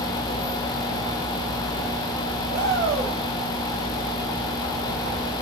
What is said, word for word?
(no speech)